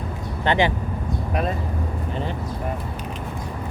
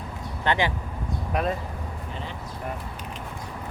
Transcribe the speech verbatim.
ตัดยังตัดเลยนะ